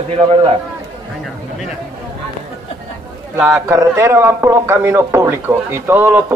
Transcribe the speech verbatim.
Decir la verdad. Venga, mira. Las carreteras van por los caminos públicos y todos los